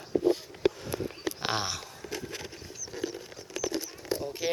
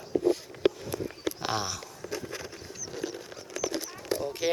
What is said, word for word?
อ่าโอเค